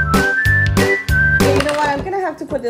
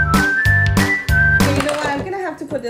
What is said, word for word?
So you know what? I'm gonna have to put this